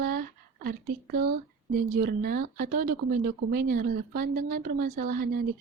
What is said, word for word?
artikel, dan jurnal atau dokumen-dokumen yang relevan dengan permasalahan yang